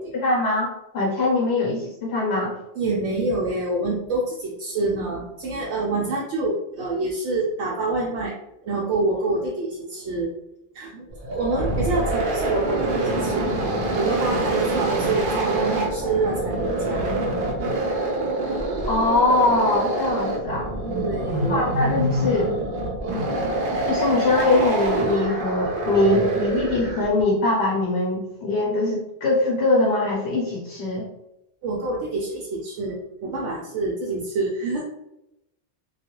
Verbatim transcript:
吃饭吗？晚餐你们有一起吃饭吗？也没有耶，我们都自己吃呢。今天呃晚餐就呃也是打发外卖，然后跟我跟我弟弟一起吃。我们比较常是我们一起吃，我们大部分时候是在外面吃了才回家。哦，这样子啊。对。哇，那就是就是你相当于你你和你你弟弟和你爸爸你们之间都是各吃各的吗？还是一起吃？我跟我弟弟是一起吃，我爸爸是自己吃。